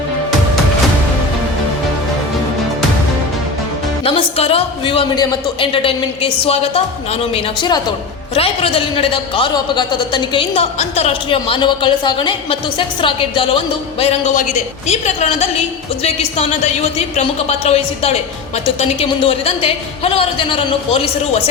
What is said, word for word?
ನಮಸ್ಕಾರ, ವಿವಾ ಮೀಡಿಯಾ ಮತ್ತು ಎಂಟರ್ಟೈನ್ಮೆಂಟ್ಗೆ ಸ್ವಾಗತ. ನಾನು ಮೀನಾಕ್ಷಿ ರಾಥೋಡ್. ರಾಯಪುರದಲ್ಲಿ ನಡೆದ ಕಾರು ಅಪಘಾತದ ತನಿಖೆಯಿಂದ ಅಂತಾರಾಷ್ಟ್ರೀಯ ಮಾನವ ಕಳ್ಳಸಾಗಣೆ ಮತ್ತು ಸೆಕ್ಸ್ ರಾಕೆಟ್ ಜಾಲವೊಂದು ಬಹಿರಂಗವಾಗಿದೆ. ಈ ಪ್ರಕರಣದಲ್ಲಿ ಉಜ್ಬೇಕಿಸ್ತಾನದ ಯುವತಿ ಪ್ರಮುಖ ಪಾತ್ರ ವಹಿಸಿದ್ದಾಳೆ ಮತ್ತು ತನಿಖೆ ಮುಂದುವರಿದಂತೆ ಹಲವಾರು ಜನರನ್ನು ಪೊಲೀಸರು ವಶಕ್ಕೆ